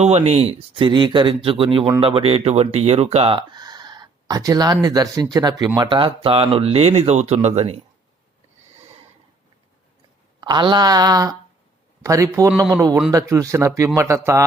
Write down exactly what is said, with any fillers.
అని స్థిరీకరించుకుని ఉండబడేటువంటి ఎరుక అచలాన్ని దర్శించిన పిమ్మట తాను లేనిదవుతున్నదని, అలా పరిపూర్ణమును ఉండ చూసిన పిమ్మట తా